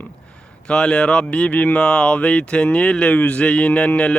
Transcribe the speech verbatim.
Kâle Rabbi bimâ azeyteni levzeyyinenne